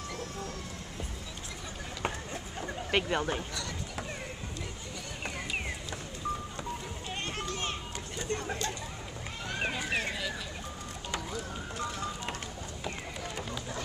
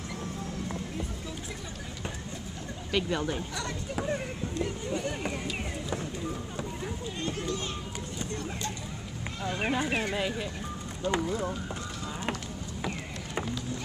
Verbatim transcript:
Big building. Oh, we're not gonna make it. No, we will.